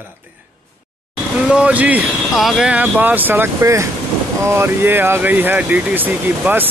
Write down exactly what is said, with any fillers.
आते हैं। लो जी, आ गए हैं बाहर सड़क पे और ये आ गई है डी टी सी की बस।